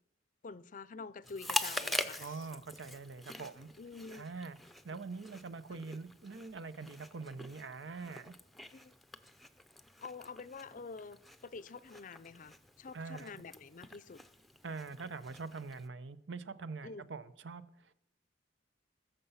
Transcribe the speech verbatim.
ฝนฟ้าคะนองกระจุยกระจายอะค่ะ อ๋อ เข้าใจได้เลยครับผม อืม อา แล้ววันนี้เราจะมาคุยเรื่องอะไรกันดีครับคุณวันนี้? อา อืม เอา เอาเป็นว่า เอ่อ ปกติชอบทำงานไหมคะ? ชอบ อชอบงา านแบบไหนมากที่สุด? อา ถ้าถามว่าชอบทำงานไหม ไม่ชอบทำงาอืม นครับผม ชอบ